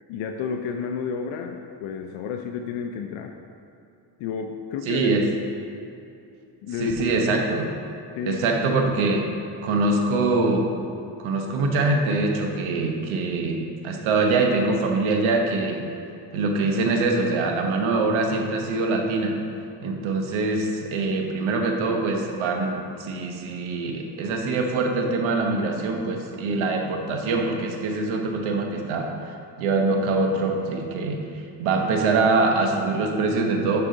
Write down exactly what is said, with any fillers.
Y ya todo lo que es mano de obra, pues ahora sí le tienen que entrar. Digo, creo Sí, que es, sí, sí, el- exacto. sí, Exacto, porque conozco, conozco mucha gente, de hecho, que, que ha estado allá y tengo familia allá que, que lo que dicen es eso, o sea, la mano de obra siempre ha sido latina. Entonces, eh, primero que todo, pues van, si, si es así de fuerte el tema de la migración, pues, y de la deportación, porque es que ese es otro tema que está llevando a cabo Trump, sí, que va a empezar a, a subir los precios de todo